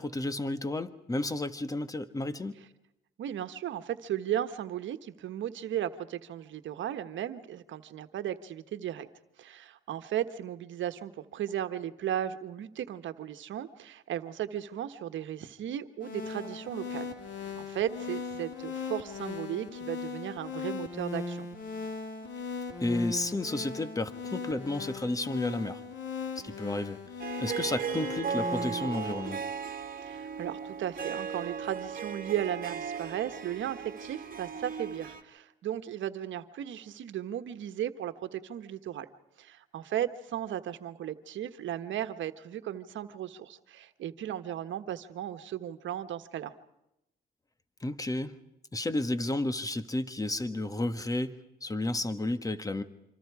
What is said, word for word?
Protéger son littoral, même sans activité matéri maritime? Oui, bien sûr, en fait, ce lien symbolique, il peut motiver la protection du littoral, même quand il n'y a pas d'activité directe. En fait, ces mobilisations pour préserver les plages ou lutter contre la pollution, elles vont s'appuyer souvent sur des récits ou des traditions locales. En fait, c'est cette force symbolique qui va devenir un vrai moteur d'action. Et si une société perd complètement ses traditions liées à la mer, ce qui peut arriver, est-ce que ça complique la protection de l'environnement? Alors tout à fait, hein, quand les traditions liées à la mer disparaissent, le lien affectif va s'affaiblir. Donc il va devenir plus difficile de mobiliser pour la protection du littoral. En fait, sans attachement collectif, la mer va être vue comme une simple ressource. Et puis l'environnement passe souvent au second plan dans ce cas-là. OK. Est-ce qu'il y a des exemples de sociétés qui essayent de recréer ce lien symbolique avec la mer?